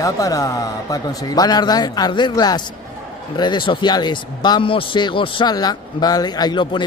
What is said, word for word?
Para, para conseguir van a arder, arder las redes sociales. Vamos Segosala, vale, ahí lo pone